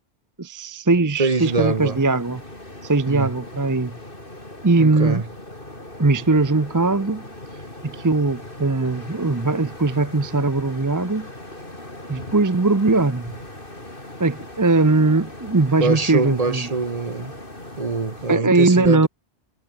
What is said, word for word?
seis, seis seis de canecas água. de água. seis de hum. água para aí. E okay. misturas um bocado, aquilo com, vai, depois vai começar a borbulhar. E depois de borbulhar, é, um, vais baixo, mexer. Baixo o, o, a, ainda não.